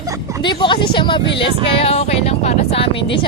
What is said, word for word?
Hindi po kasi siya mabilis, kaya okay lang para sa amin. Hindi siya